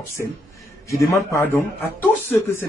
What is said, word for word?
Je demande pardon à tous ceux que c'est